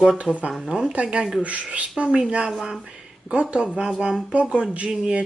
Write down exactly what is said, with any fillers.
gotowaną. Tak jak już wspominałam, gotowałam po godzinie